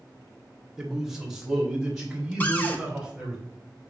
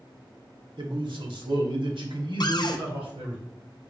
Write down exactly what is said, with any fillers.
They move so slowly that you can easily cut off their